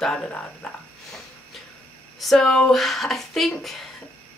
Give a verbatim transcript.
da da da da da. So I think